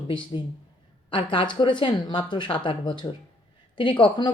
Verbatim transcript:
চব্বিশ দিন, আর কাজ করেছেন মাত্র সাত আট বছর। তিনি কখনো